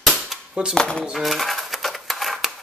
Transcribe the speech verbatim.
Put some tools in it.